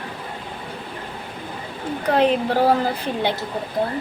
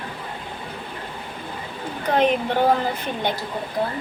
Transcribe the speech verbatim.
ఇంకా ఈ బ్రో ഒന്ന് ഫില്ലാക്കി കൊടുക്കാം.